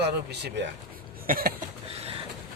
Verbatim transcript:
আৰু বেছি বেয়া।